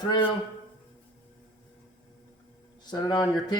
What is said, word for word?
through, set it on your pin.